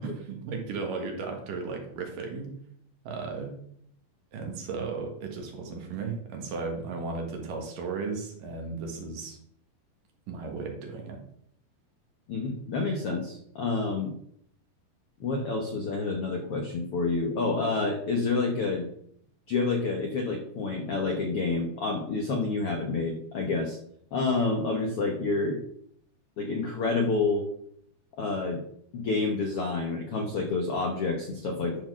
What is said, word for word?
like you don't want your doctor like riffing. Uh, and so it just wasn't for me. And so I, I wanted to tell stories, and this is my way of doing it. Mm-hmm. That makes sense. Um, what else was, I had another question for you. Oh, uh, is there like a, do you have like a, if you had like point at like a game, um, it's something you haven't made, I guess, um, of just like your, like incredible, uh, game design when it comes to like those objects and stuff like